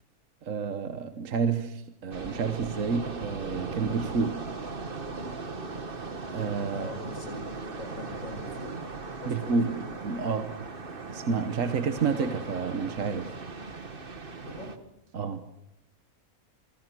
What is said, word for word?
آه، مش عارف آه، مش عارف ازاي آه، كان بيفوق. آه، بيفوق. اه اسمها مش عارف، هي كان اسمها تيكا فمش عارف. اه